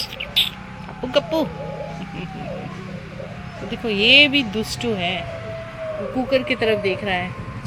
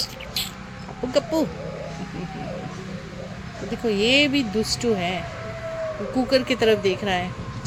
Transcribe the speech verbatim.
गप्पू गप्पू देखो ये भी दुष्टू है, कुकर की तरफ देख रहा है।